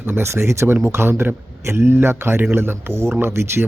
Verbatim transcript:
നമ്മെ സ്നേഹിച്ചവൻ മുഖാന്തരം എല്ലാ കാര്യങ്ങളിലും പൂർണ്ണ വിജയം